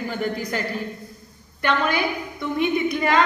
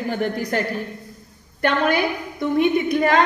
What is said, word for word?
मदतीसाठी. त्यामुळे तुम्ही तिथल्या